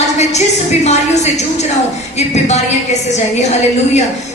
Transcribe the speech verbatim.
आज मैं जिस बीमारियों से जूझ रहा हूँ, ये बीमारियां कैसे जाएंगी। हालेलुया।